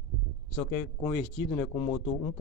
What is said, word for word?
só que é convertido, né, com motor um